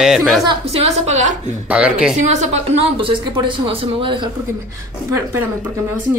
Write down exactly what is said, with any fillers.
Eh, ¿Sí, me vas a, ¿Sí me vas a pagar? ¿Pagar qué? ¿Sí me vas a pagar? No, pues es que por eso, o sea, me voy a dejar porque me... Espérame, porque me vas a